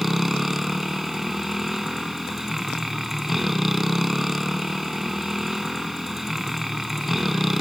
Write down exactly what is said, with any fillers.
(no speech)